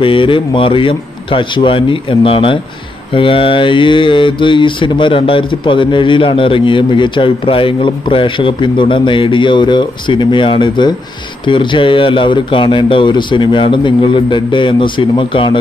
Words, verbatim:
പേര് മറിയം കാശ്വാനി എന്നാണ്. ഈ ഇത് ഈ സിനിമ രണ്ടായിരത്തി പതിനേഴിലാണ് ഇറങ്ങിയത്. മികച്ച അഭിപ്രായങ്ങളും പ്രേക്ഷക പിന്തുണ നേടിയ ഒരു സിനിമയാണിത്. തീർച്ചയായും എല്ലാവരും കാണേണ്ട ഒരു സിനിമയാണ്. നിങ്ങൾ ഡെഡ് എന്ന സിനിമ കാണുക.